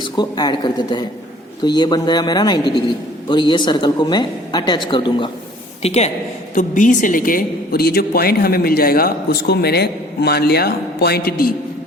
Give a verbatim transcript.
इसको ऐड कर देते हैं। तो ये बन गया मेरा नाइन्टी डिग्री और ये सर्कल को मैं अटैच कर दूंगा। ठीक है, तो बी से लेके और ये जो पॉइंट हमें मिल जाएगा उसको मैंने मान लिया पॉइंट डी।